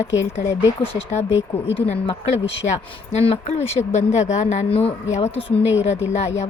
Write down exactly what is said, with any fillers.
ಕೇಳ್ತಾಳೆ. ಬೇಕು ಶ್ರೇಷ್ಠ ಬೇಕು, ಇದು ನನ್ನ ಮಕ್ಕಳ ವಿಷಯ. ನನ್ನ ಮಕ್ಕಳ ವಿಷಯಕ್ಕೆ ಬಂದಾಗ ನಾನು ಯಾವತ್ತೂ ಸುಮ್ಮನೆ ಇರೋದಿಲ್ಲ. ಯಾವ